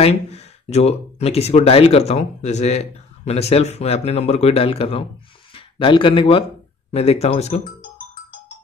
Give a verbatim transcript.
time जो मैं किसी को डायल करता हूँ, जैसे मैंने सेल्फ मैं अपने नंबर को ही डायल कर रहा हूँ, डायल करने के बाद मैं देखता हूँ इसको